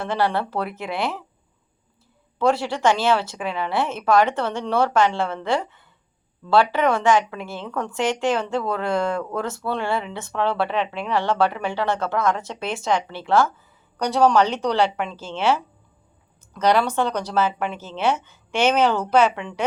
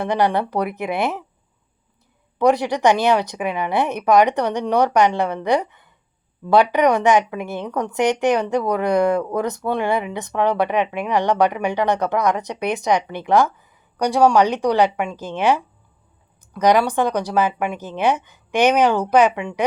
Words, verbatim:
வந்து நான் பொரிக்கிறேன். பொரிச்சிட்டு தனியாக வச்சுக்கிறேன் நான். இப்போ அடுத்து வந்து இன்னொரு பேனில் வந்து பட்டரை வந்து ஆட் பண்ணிக்கிங்க. கொஞ்சம் சேர்த்தே வந்து ஒரு ஒரு ஸ்பூன் இல்லை ரெண்டு ஸ்பூன் அளவு பட்டர் ஆட் பண்ணிக்கிங்க. நல்லா பட்டர் மெல்ட் ஆனதுக்கப்புறம் அரைச்ச பேஸ்ட்டை ஆட் பண்ணிக்கலாம். கொஞ்சமாக மல்லித்தூள் ஆட் பண்ணிக்கிங்க. கரம் மசாலா கொஞ்சமாக ஆட் பண்ணிக்கிங்க. தேவையான உப்பு ஆட் பண்ணிட்டு